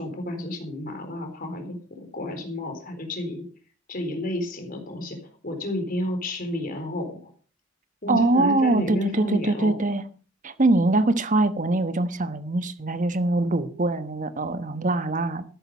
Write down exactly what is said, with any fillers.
不管是什么麻辣烫还是火锅还是冒菜，就这一这一类型的东西，我就一定要吃莲藕，我就很爱在哦，里面放对对对对对对莲藕。对，那你应该会超爱国内有一种小零食，它就是那种卤过的那个藕，然后辣辣的。